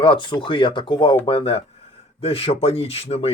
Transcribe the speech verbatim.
Брат Сухий атакував мене дещо панічними